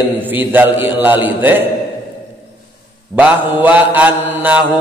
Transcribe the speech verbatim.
fidal i'lali teh bahwa annahu